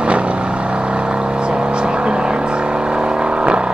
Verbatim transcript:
So, Start Nummer eins.